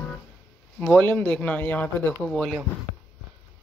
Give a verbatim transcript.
volume देखना है, यहाँ पे देखो वॉल्यूम,